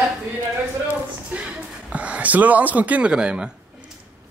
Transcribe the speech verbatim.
Doe je nou nooit verrot? Zullen we anders gewoon kinderen nemen?